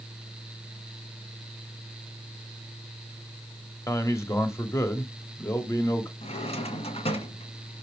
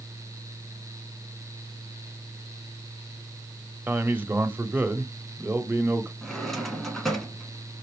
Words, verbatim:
Time he's gone for good, there'll be no